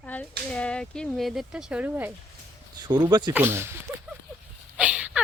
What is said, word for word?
আর কি মেয়েদেরটা সরু হয়, সরু বা চিকন হয়।